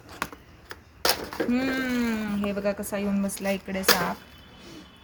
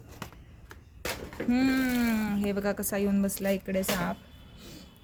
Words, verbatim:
हम्म हे बघा कसा येऊन बसला इकडे साप.